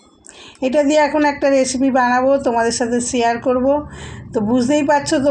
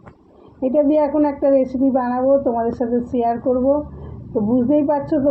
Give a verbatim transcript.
এটা দিয়ে এখন একটা রেসিপি বানাবো, তোমাদের সাথে শেয়ার করব। তো বুঝতেই পারছো তো